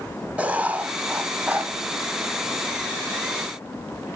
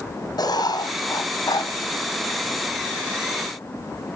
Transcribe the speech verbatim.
(no speech)